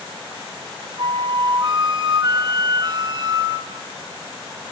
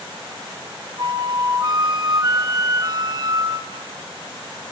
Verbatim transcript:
(no speech)